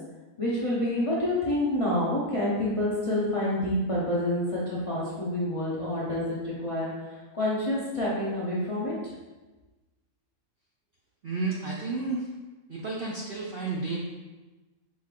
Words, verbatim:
which will be, what do you think now? Can people still find deep purpose in such a fast moving world, or does it require conscious stepping away from it? Mm, I think people can still find deep